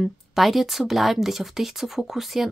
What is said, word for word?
bei dir zu bleiben, dich auf dich zu fokussieren